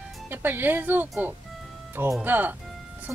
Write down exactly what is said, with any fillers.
やっぱり冷蔵庫が